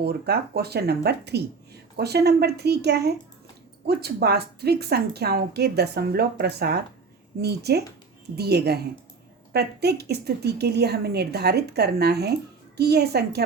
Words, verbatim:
Four का question number three. Question number three क्या है? कुछ वास्तविक संख्याओं के दशमलव प्रसार नीचे दिए गए हैं। प्रत्येक स्थिति के लिए हमें निर्धारित करना है कि यह संख्या